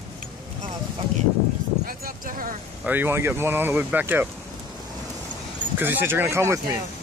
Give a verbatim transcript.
Oh, fuck it. That's up to her. Or you want to get one on the way back out? Because you said you're going to come with me.